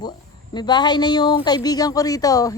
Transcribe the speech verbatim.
May bahay na yung kaibigan ko rito.